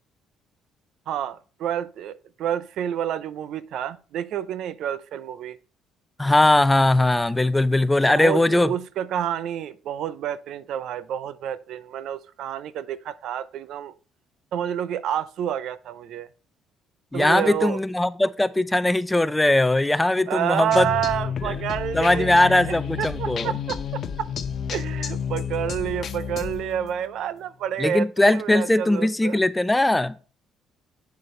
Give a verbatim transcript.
हाँ, twelfth twelfth fail वाला जो मूवी था, देखे हो कि नहीं ट्वेल्थ फेल मूवी? हाँ हाँ हाँ, बिल्कुल बिल्कुल, अरे वो बहुत जो। उसका कहानी बहुत बेहतरीन था भाई, बहुत बेहतरीन। मैंने उस कहानी का देखा था तो एकदम समझ लो कि आंसू आ गया था मुझे। समझ यहाँ रहे भी हो? तुम मोहब्बत का पीछा नहीं छोड़ रहे हो, यहाँ भी तुम मोहब्बत। आ, पकड़ समझ में आ रहा है सब कुछ हमको। लिए। पकड़ लिए, पकड़ लिए भाई, मानना पड़ेगा, लेकिन इतने ट्वेल्थ फेल से तुम भी सीख मिहनत। लेते ना।